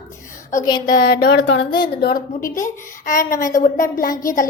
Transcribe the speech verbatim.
okay, இந்த டோரை திறந்து இந்த டோரை பூட்டிட்டு அண்ட் நம்ம இந்த வுட் அண்ட் பிளாங்கையும் தள்ளி